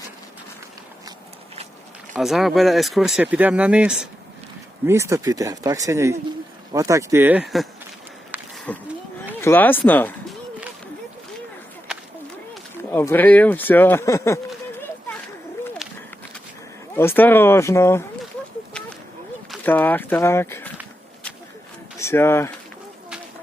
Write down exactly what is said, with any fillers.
А зараз буде екскурсія, підемо на низ. Місто піде, так, Сеня? Отак ти. Класно? Обрив, все. Осторожно. Так, так. Все.